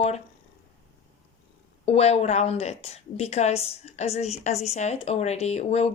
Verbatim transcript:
well-rounded, because as I, as I said already, we'll